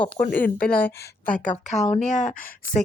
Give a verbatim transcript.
บคนอื่นไปเลยแต่กับเขาเนี่ยเซ็ก